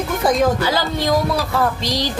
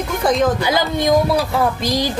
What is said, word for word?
Ko sa'yo, diba? Alam niyo mga kapid,